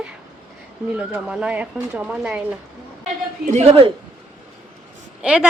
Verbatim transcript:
নিল জমা নয়, এখন জমা নেয় না। এ